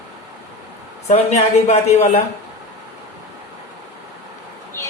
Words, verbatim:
समझ में आ गई बात ये वाला?